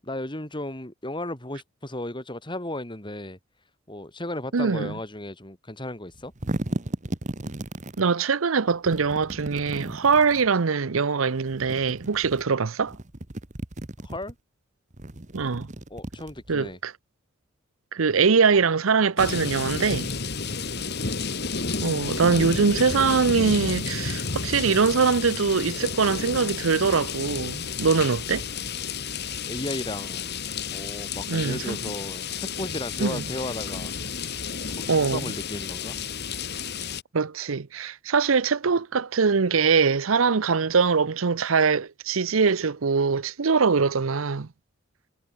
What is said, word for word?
나 요즘 좀 영화를 보고 싶어서 이것저것 찾아보고 있는데, 뭐, 최근에 봤던 거 영화 음, 중에 좀 괜찮은 거 있어? 나 최근에 봤던 영화 중에 헐이라는 영화가 있는데 혹시 이거 들어봤어? 헐? 어, 어, 처음 듣긴 그, 해. 그, 그 에이아이랑 사랑에 빠지는 영화인데 어, 난 요즘 세상에 확실히 이런 사람들도 있을 거란 생각이 들더라고. 너는 어때? 에이아이랑, 어, 막, 응, 예를 사- 들어서, 챗봇이랑 대화, 응, 대화하다가, 거기서 어, 호감을 느끼는 건가? 그렇지. 사실 챗봇 같은 게 사람 감정을 엄청 잘 지지해주고 친절하고 이러잖아.